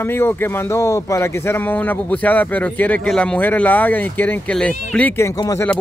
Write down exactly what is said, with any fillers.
Amigo que mandó para que hiciéramos una pupuseada, pero quiere que las mujeres la hagan y quieren que le expliquen cómo hacer la pupuseada.